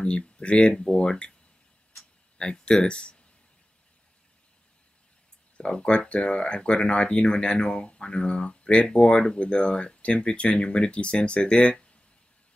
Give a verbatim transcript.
the breadboard like this. So I've got uh, I've got an Arduino Nano on a breadboard with a temperature and humidity sensor there.